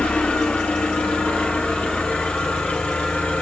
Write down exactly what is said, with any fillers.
(no speech)